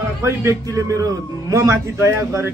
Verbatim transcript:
कोही व्यक्तिले मेरो म माथि दया गरे